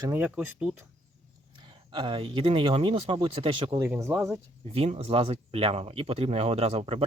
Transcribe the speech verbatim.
якось тут. Єдиний його мінус, мабуть, це те, що коли він злазить, він злазить плямами. І потрібно його одразу прибирати.